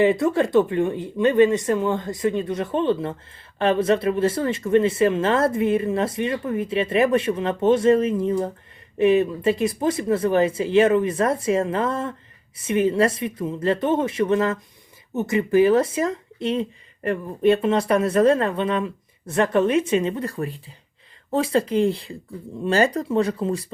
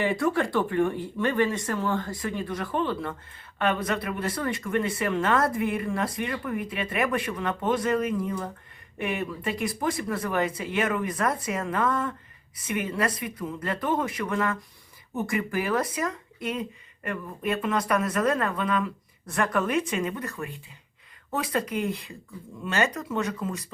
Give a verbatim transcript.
Ту картоплю ми винесемо, сьогодні дуже холодно, а завтра буде сонечко, винесемо на двір, на свіже повітря. Треба, щоб вона позеленіла. Такий спосіб називається яровізація на, сві... на світу. Для того, щоб вона укріпилася і як вона стане зелена, вона закалиться і не буде хворіти. Ось такий метод може комусь сподобатися.